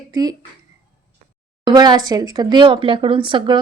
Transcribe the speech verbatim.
ती जवळ असेल तर देव आपल्याकडून सगळं